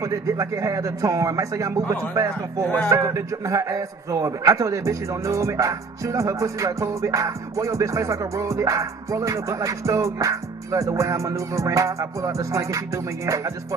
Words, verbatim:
Put it like it had a torn. Might say I'm moving too fast on forward. Suck up the drip and her ass absorb it. I told that bitch she don't know me. I shoot on her pussy like Kobe. I roll your bitch face like a rollie. I roll in the butt like a stogie. Like the way I'm maneuvering. I pull out the slang and she do me in. I just